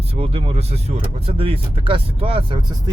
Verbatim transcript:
Володимиру Сосюри. Оце дивіться, така ситуація, оце стоїть